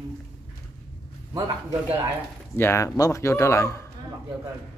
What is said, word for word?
Mới mặc vô trở lại. Dạ, mới mặc vô trở lại. Mới mặc vô